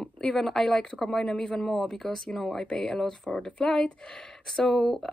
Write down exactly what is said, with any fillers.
Even I like to combine them even more because, you know, I pay a lot for the flight. So